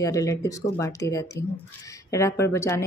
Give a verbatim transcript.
या रिलेटिव्स को बांटती रहती हूँ। रैपर बचाने